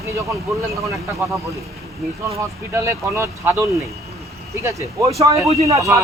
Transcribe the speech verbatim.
আপনি যখন বললেন তখন একটা কথা বলি, মিশন হসপিটালে কোনো ছাদন নেই, ঠিক আছে? ওই সময় বুঝি না